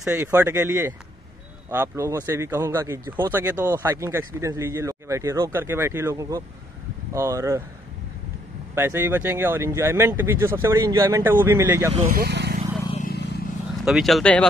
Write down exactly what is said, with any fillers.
से इफर्ट के लिए आप लोगों से भी कहूँगा कि हो सके तो हाइकिंग का एक्सपीरियंस लीजिए, लोग के बैठिए, रोक करके बैठिए लोगों को, और पैसे भी बचेंगे और इन्जॉयमेंट भी, जो सबसे बड़ी इन्जॉयमेंट है वो भी मिलेगी आप लोगों को। तो अभी चलते हैं।